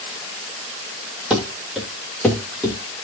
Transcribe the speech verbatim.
(no speech)